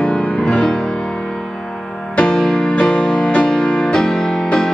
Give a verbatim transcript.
(no speech)